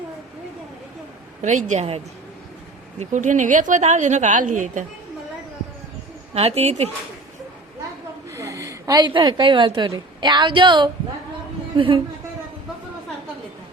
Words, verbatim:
રહી જા હજી કુઠી ને વેત હોય તો આવજે નકા હાલ દઈએ તો હા તી હા એ તો કઈ વાંધો નહીં એ આવજો